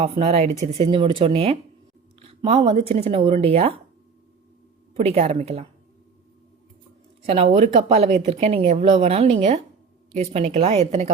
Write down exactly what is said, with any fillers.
Of an hour ஆகிடுச்சு. இது செஞ்சு முடிச்சோடனே மாவு வந்து சின்ன சின்ன உருண்டையாக பிடிக்க ஆரம்பிக்கலாம். ஸோ நான் ஒரு கப் அளவு எடுத்துருக்கேன். நீங்கள் எவ்வளோ வேணாலும் நீங்கள் யூஸ் பண்ணிக்கலாம். எத்தனை கப்